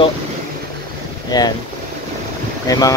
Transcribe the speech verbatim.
Ayan. May mga